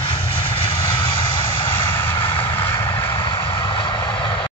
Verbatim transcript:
(no speech)